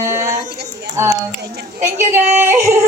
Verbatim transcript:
Um, thank you guys.